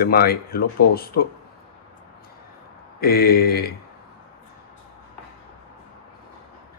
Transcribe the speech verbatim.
mai l'opposto, e